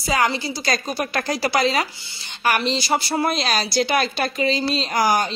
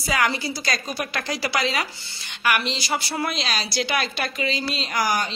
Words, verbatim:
আমি কিন্তু cake coop একটা খাইতে পারি না, আমি সব সময় যেটা একটা ক্রিমি